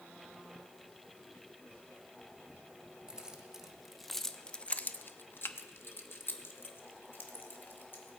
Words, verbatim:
(no speech)